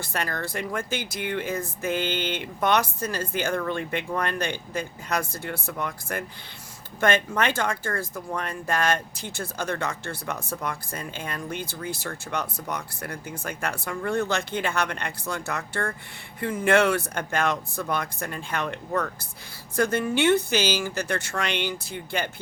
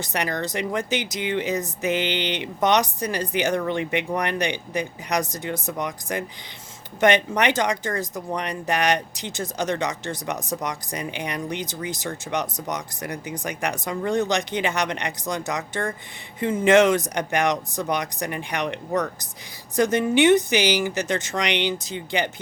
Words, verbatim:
centers, and what they do is they, Boston is the other really big one that, that has to do with Suboxone. But my doctor is the one that teaches other doctors about Suboxone and leads research about Suboxone and things like that. So I'm really lucky to have an excellent doctor who knows about Suboxone and how it works. So the new thing that they're trying to get people